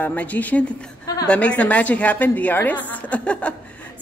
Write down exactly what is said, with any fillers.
A magician that makes the magic happen, the artist.